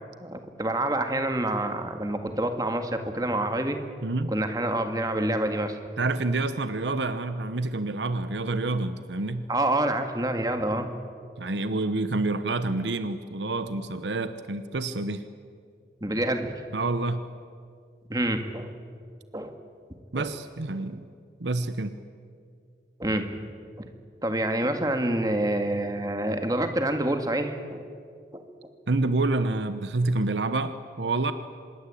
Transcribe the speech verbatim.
كنت بلعبها احيانا مع لما كنت بطلع مصيف وكده مع قرايبي. مم. كنا احيانا اه بنلعب اللعبه دي مثلا. انت عارف ان دي اصلا رياضه، يعني انا ابن عمتي كان بيلعبها رياضه رياضه، انت فاهمني؟ اه اه انا عارف انها رياضه اه. يعني وكان بيروح لها تمرين وبطولات ومسابقات، كانت قصه دي. بجد. اه والله. امم. بس يعني بس كده. امم. طب يعني مثلا آه، جربت الهاند بول صحيح؟ هاند بول انا ابن خالتي كان بيلعبها، هو والله